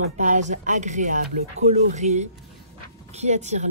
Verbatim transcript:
Un page agréable, coloré, qui attire